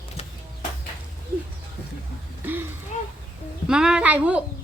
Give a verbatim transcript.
มามาถ่ายรูป